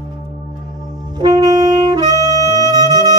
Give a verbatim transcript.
(no speech)